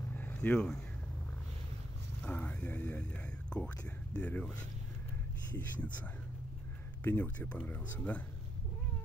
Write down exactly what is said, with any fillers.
Юнь. Ай-яй-яй-яй, когти, дерёшь, хищница. Пенёк тебе понравился, да?